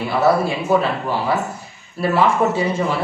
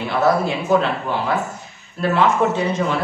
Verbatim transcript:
அதாவது என்கோட் அனுப்புவாங்க. இந்த மார்க் கோட் தெரிஞ்சவங்க